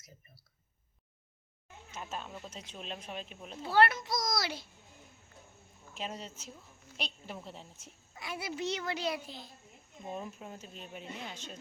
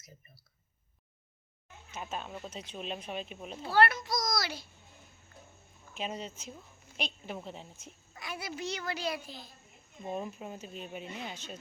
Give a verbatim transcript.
আজকের ব্লগ। দাদা আমরা কোথায় চললাম সবাইকে বলে দাও। বহরমপুর। কেন যাচ্ছি গো? এই এটা মুখে দাঁড়াচ্ছি। আজ বিয়ে বাড়ি আছে। বহরমপুর আমাদের বিয়ে বাড়ি নেই, আসে